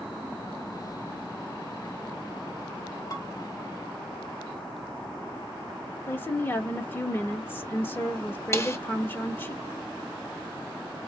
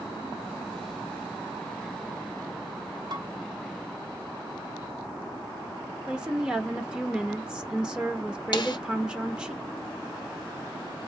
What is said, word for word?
Place in the oven a few minutes and serve with grated Parmesan cheese.